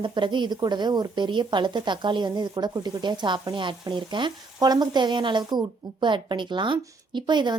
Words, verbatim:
அந்த பிறகு இது கூடவே ஒரு பெரிய பழுத்த தக்காளி வந்து இது கூட குட்டி குட்டியாக சாப் பண்ணி ஆட் பண்ணியிருக்கேன். குழம்புக்கு தேவையான அளவுக்கு உப்பு ஆட் பண்ணிக்கலாம். இப்போ இதை